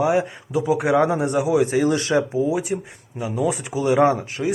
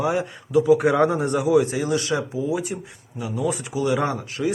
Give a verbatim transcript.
допоки рана не загоїться. І лише потім наносить, коли рана чиста.